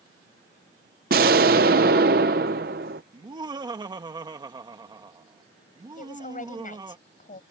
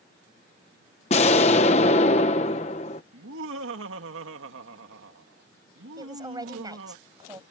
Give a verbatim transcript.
It was already night.